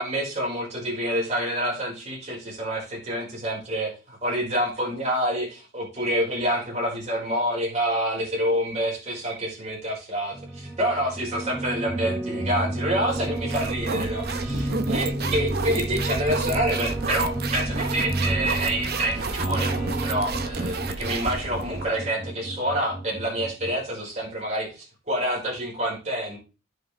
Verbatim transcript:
a me sono molto tipiche le sagre della salsiccia e ci sono effettivamente sempre o le zampognari oppure quelli anche con la fisarmonica, le trombe, spesso anche strumenti a fiato. Però no, sì, sono sempre degli ambienti picanti. L'unica cosa che mi fa ridere, no? E, e quindi ti ci andavi a suonare, però penso che te sei tre giovane comunque, no? Perché mi immagino comunque la gente che suona, per la mia esperienza, sono sempre magari quaranta cinquanta anni.